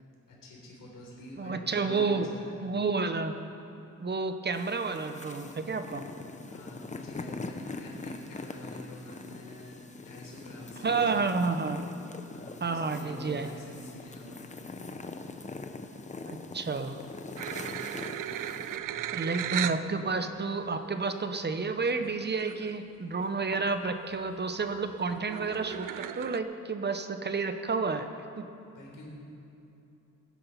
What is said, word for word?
वो अच्छा वो वो वाला वो कैमरा वाला ड्रोन था क्या आपका? हाँ हाँ हाँ हाँ हाँ हाँ डी जी आई। अच्छा, लेकिन आपके पास तो आपके पास तो सही है भाई, डी जी आई की ड्रोन वगैरह आप रखे हो तो उससे मतलब कंटेंट वगैरह शूट करते हो लाइक कि बस खाली रखा हुआ है?